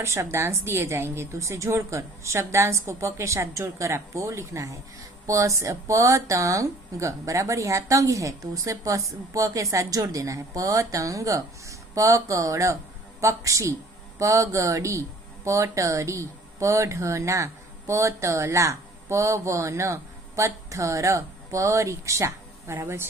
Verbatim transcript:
शब्दांश दिए जाएंगे, तो उसे जोड़कर शब्दांश को प के साथ जोड़कर आपको लिखना है। पतंग, बराबर, यहाँ तंग है तो उसे प, प के साथ जोड़ देना है। पतंग, पकड़, पक्षी, पगड़ी, पटरी, पढ़ना, पतला, पवन, पत्थर, परीक्षा, बराबर है।